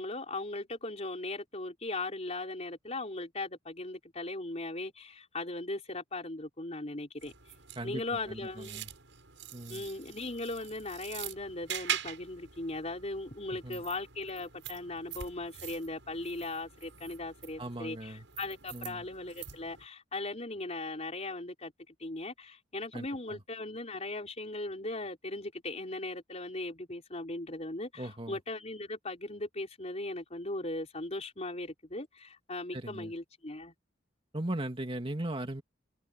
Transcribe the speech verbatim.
ங்களோ அவங்கள்ட்ட கொஞ்சம் நேரத்த ஒதுக்கி யாரும் இல்லாத நேரத்தில அவங்கள்ட்ட அத பகிர்ந்துக்கிட்டாலே உண்மையாவே அது வந்து சிறப்பா இருந்திருக்கும்னு நான் நினைக்கிறேன். கண்டிப்பா, நீங்களும் அதுல கண்டிப்பாங்க. ம். ம். நீங்களும் வந்து நெறையா வந்து அந்த இத வந்து பகிர்ந்திருக்கீங்க. அதாவது உ- உங்களுக்கு ம்ஹ்ம். வாழ்க்கையில பட்ட அந்த அனுபவமா சரி, அந்த பள்ளியில ஆசிரியர், கணித ஆசிரியரும் சரி, ஆமாங்க. அதுக்கப்புறம் ம். அலுவலகத்தில, அதுலேருந்து நீங்க ந நெறையா வந்து கத்துக்கிட்டீங்க. எனக்குமே கண்டிப்பா. உங்கள்ட்ட வந்து நெறையா விஷயங்கள் வந்து தெரிஞ்சுக்கிட்டேன். எந்த நேரத்தில வந்து எப்படி பேசணும் அப்படின்றத வந்து, ஓஹோ! உங்கள்ட்ட வந்து இந்த இத பகிர்ந்து பேசுனது எனக்கு வந்து ஒரு சந்தோஷமாவே இருக்குது. அ மிக்க சரிங்க. மகிழ்ச்சிங்க. ரொம்ப நன்றிங்க. நீங்களும் அருமையா